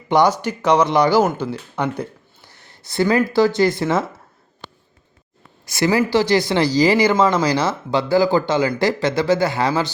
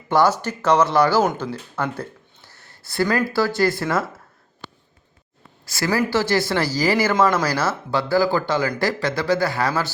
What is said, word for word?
Plastic cover లాగా ఉంటుంది అంతే. సిమెంట్తో చేసిన సిమెంట్తో చేసిన ఏ నిర్మాణమైనా బద్దలు కొట్టాలంటే పెద్ద పెద్ద హ్యామర్స్